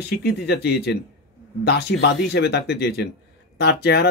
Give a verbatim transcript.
স্বীকৃতিটা চেয়েছেন, দাসীবাদী হিসেবে থাকতে চেয়েছেন, তার চেহারা